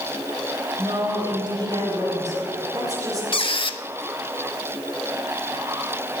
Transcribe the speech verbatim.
No, you didn't. That's just